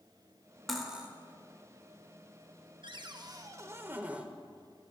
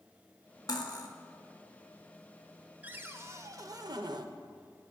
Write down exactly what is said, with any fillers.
(no speech)